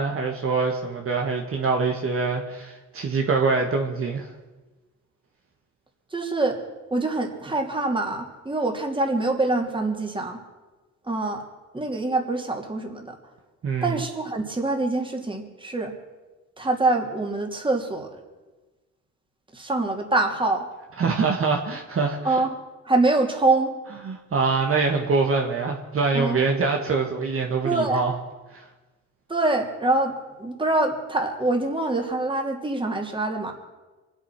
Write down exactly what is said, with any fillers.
还是说什么的，还是听到了一些奇奇怪怪的动静？就是我就很害怕嘛，因为我看家里没有被乱翻的迹象，嗯，那个应该不是小偷什么的。但嗯是很奇怪的一件事情是，他在我们的厕所上了个大号，哈哈哈嗯，还没有冲，啊，那也很过分了呀，乱用别人嗯，家厕所，一点都不礼对貌。对，然后不知道他，我已经忘记他拉在地上还是拉在马